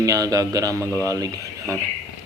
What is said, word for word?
ਗਾਗਰਾਂ ਮੰਗਵਾ ਲਈਆਂ ਜਾਣ।